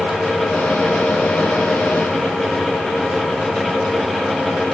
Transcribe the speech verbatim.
(no speech)